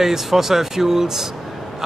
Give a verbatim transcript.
Fossil fuels